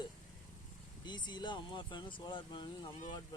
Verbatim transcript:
டிசியில் அம்மா fan, solar panel நம்ம what